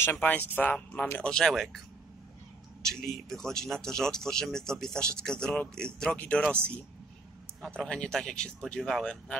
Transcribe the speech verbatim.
Proszę Państwa, mamy orzełek, czyli wychodzi na to, że otworzymy sobie troszeczkę drogi do Rosji. No trochę nie tak, jak się spodziewałem.